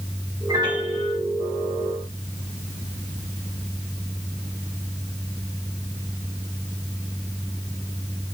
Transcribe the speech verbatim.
(no speech)